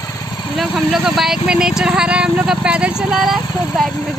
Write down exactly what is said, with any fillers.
हम लोग हम लोग का बाइक में नहीं चढ़ा रहा है, हम लोग का पैदल चला रहा है, खुद बाइक में